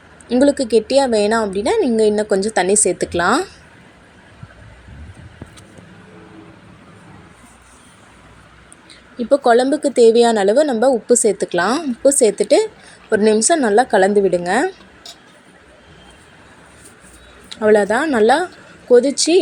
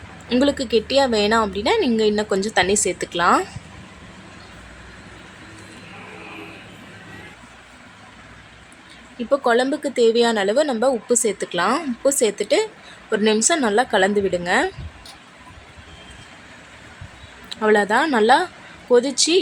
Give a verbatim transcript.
உங்களுக்கு கெட்டியாக வேணாம் அப்படின்னா நீங்கள் இன்னும் கொஞ்சம் தண்ணி சேர்த்துக்கலாம். இப்போ குழம்புக்கு தேவையான அளவு நம்ம உப்பு சேர்த்துக்கலாம். உப்பு சேர்த்துட்டு ஒரு நிமிஷம் நல்லா கலந்து விடுங்க. அவ்வளோதான், நல்லா கொதித்து